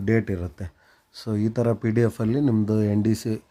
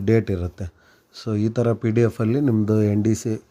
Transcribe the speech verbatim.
Date ಇರುತ್ತೆ. So ಈ ಥರ ಪಿ ಡಿ ಎಫಲ್ಲಿ ನಿಮ್ಮದು ಎನ್ ಡಿ ಸಿ